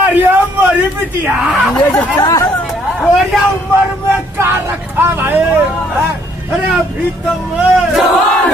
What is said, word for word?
हमारी बिटिया उम्र में क्या रखा भाई? अरे अभी तो